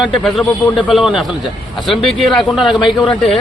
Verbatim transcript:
అంటే పెసరపప్పు ఉండే పిల్లవని అసలు అసెంబ్లీకి రాకుండా నాకు మైక్ ఎవరంటే